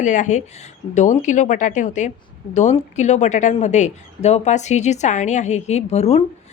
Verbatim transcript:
आहे. दोन किलो बटाटे होते. दोन किलो बटाट्यांमध्ये जवळपास ही जी चाळणी आहे ही भरून